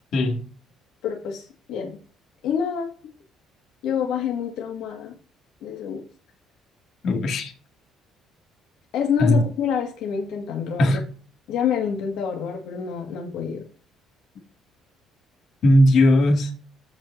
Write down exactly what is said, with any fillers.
Sí. Pero pues bien. Y nada, yo bajé muy traumada de ese bus. Uy. Es, no es la primera vez que me intentan robar. Ya me han intentado robar, pero no, no han podido. Dios.